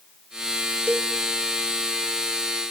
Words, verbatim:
(no speech)